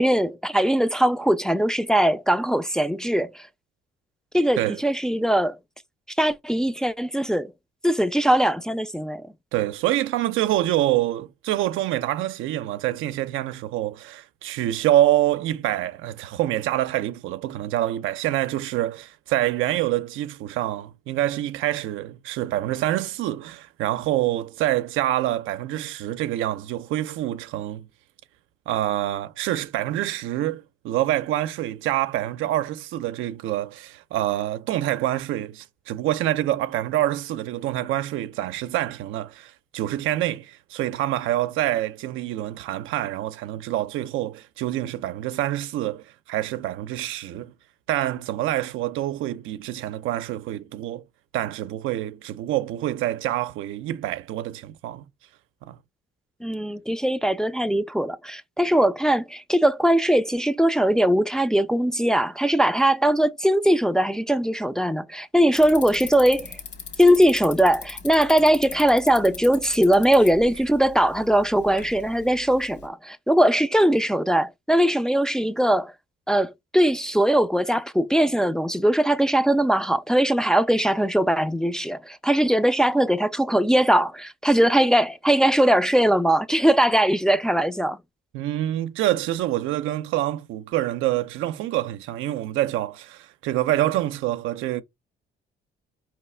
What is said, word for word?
运海运的仓库全都是在港口闲置，这个的对。确是一个杀敌一千自损自损至少两千的行为。对，所以他们最后就最后中美达成协议嘛，在近些天的时候取消一百，呃，后面加的太离谱了，不可能加到一百。现在就是在原有的基础上，应该是一开始是百分之三十四，然后再加了百分之十，这个样子就恢复成啊、是百分之十额外关税加百分之二十四的这个呃动态关税，只不过现在这个百分之二十四的这个动态关税暂时暂停了九十天内，所以他们还要再经历一轮谈判，然后才能知道最后究竟是百分之三十四还是百分之十。但怎么来说都会比之前的关税会多，但只不会只不过不会再加回一百多的情况啊。嗯，的确一百多太离谱了。但是我看这个关税其实多少有点无差别攻击啊，他是把它当做经济手段还是政治手段呢？那你说，如果是作为经济手段，那大家一直开玩笑的，只有企鹅没有人类居住的岛，它都要收关税，那它在收什么？如果是政治手段，那为什么又是一个呃对所有国家普遍性的东西？比如说，它跟沙特那么好，它为什么还要跟沙特收百分之十？他是觉得沙特给他出口椰枣，他觉得他应该他应该收点税了吗？这个大家一直在开玩笑。嗯，这其实我觉得跟特朗普个人的执政风格很像，因为我们在讲这个外交政策和这